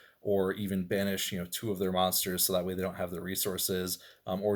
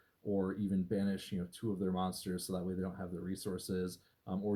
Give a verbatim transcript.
or even banish, you know, two of their monsters so that way they don't have the resources, um, or